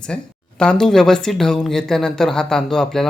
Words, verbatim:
तांदूळ व्यवस्थित ढवळून घेतल्यानंतर हा तांदूळ आपल्याला